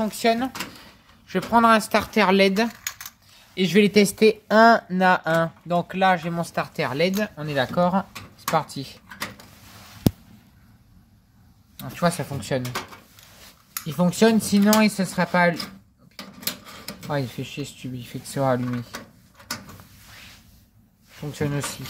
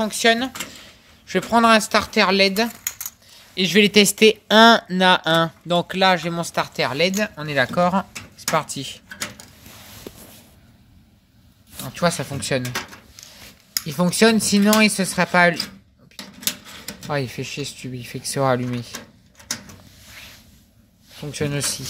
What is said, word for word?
fonctionne. Je vais prendre un starter L E D et je vais les tester un à un. Donc là, j'ai mon starter L E D. On est d'accord? C'est parti. Donc, tu vois, ça fonctionne. Il fonctionne, sinon il se serait pas... Oh, il fait chier ce tube, il fait que ça sera allumé. Il fonctionne aussi.